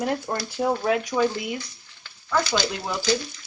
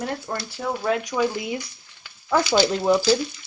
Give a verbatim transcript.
minutes or until red choy leaves are slightly wilted.